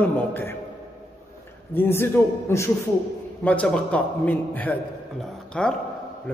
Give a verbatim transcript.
الموقع غادي نزيدو نشوفو ما تبقى من هذا العقار.